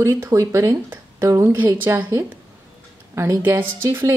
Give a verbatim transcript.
कुरकुरीत होईपर्यंत तळून घ्यायचे आहेत आणि गॅसची फ्लेम